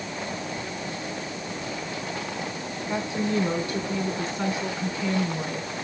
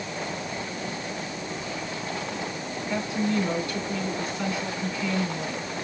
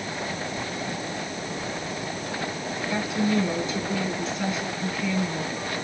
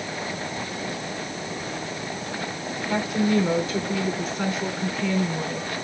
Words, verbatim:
Captain Nemo took me to the central companionway.